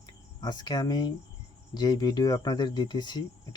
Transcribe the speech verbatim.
আজকে আমি যেই ভিডিও আপনাদের দিতেছি